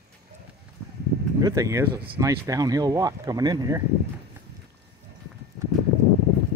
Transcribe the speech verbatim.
Good thing is it's a nice downhill walk coming in here.